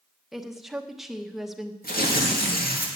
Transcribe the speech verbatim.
It is Chokichi who has been...